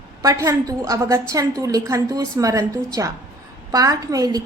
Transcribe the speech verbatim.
पठन्तु, अवगच्छन्तु, लिखन्तु, स्मरन्तु च। पाठ में